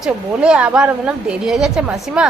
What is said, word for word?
বলে আবার বললাম দেরি হয়ে যাচ্ছে মাসিমা,